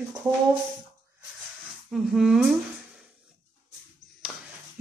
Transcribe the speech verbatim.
Kurs. Mhm.